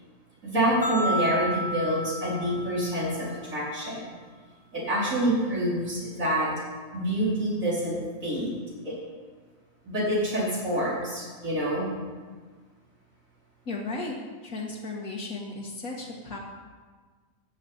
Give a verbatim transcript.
That familiarity builds a deeper sense of attraction. It actually proves that beauty doesn't fade, it, but it transforms, you know? You're right. Transformation is such a